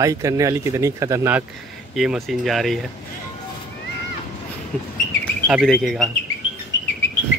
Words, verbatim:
भाई करने वाली कितनी खतरनाक ये मशीन जा रही है अभी देखिएगा।